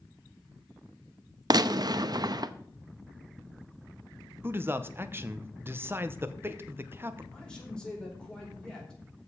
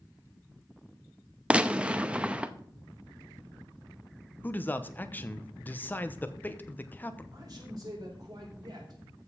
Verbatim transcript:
Who dissolves action decides the fate of the capital. I shouldn't say that quite yet.